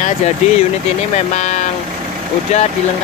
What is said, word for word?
Jadi unit ini memang udah dilengkapi